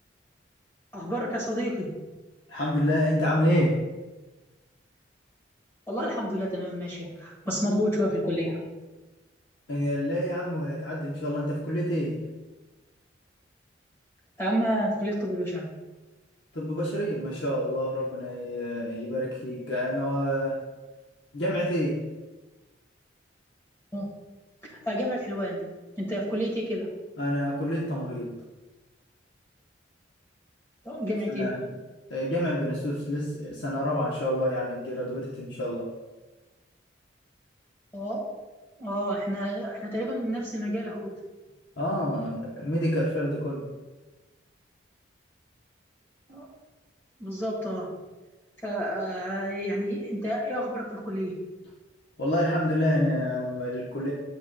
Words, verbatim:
أخبارك يا صديقي؟ الحمد لله، انت عامل ايه؟ والله الحمد لله تمام ماشي. بس مضغوط شوية في الكلية. إيه لا يا عم، عدي ان شاء الله. انت في كلية ايه؟ أما في كلية طب البشري. طب بشري، ما شاء الله، ربنا ي- يبارك فيك. انا جامعة ايه؟ مم. آه، جامعة حلوان. أنت في كلية إيه كده؟ انا كلية تمريض. آه، جامعة إيه؟ سنة إيه، جامعة بني سويف، لسه سنة رابعة ان شاء الله، يعني جرادويتد ان شاء الله. آه آه إحنا إحنا تقريبا من نفس المجال أهو. اه، ميديكال فيلد كله. آه، بالظبط آه. ف آه، يعني أنت إيه أخبارك في الكلية؟ والله الحمد لله، انا الكلية